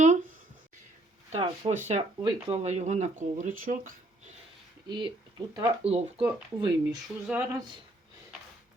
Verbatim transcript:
Так, ось я виклала його на ковричок. І тут ловко вимішу зараз.